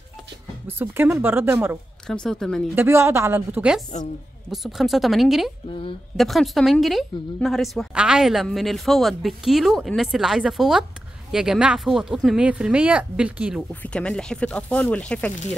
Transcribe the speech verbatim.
بصوا بكام البراد ده يا مروه؟ خمسة وتمانين. ده بيقعد على البوتاجاز؟ اه بصوا ب خمسة وتمانين جنيه. اه ده ب خمسة وتمانين جنيه. نهار اسود. عالم من الفوط بالكيلو. الناس اللي عايزه فوط يا جماعه، فوط قطن مية في المية بالكيلو، وفي كمان لحفه اطفال ولحفه كبيره.